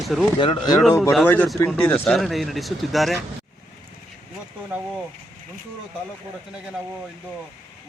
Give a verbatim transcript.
ನಡೆಸುತ್ತಿದ್ದಾರೆ. ಇವತ್ತು ನಾವು ಹುಣಸೂರು ತಾಲೂಕು ರಚನೆಗೆ ನಾವು ಇಂದು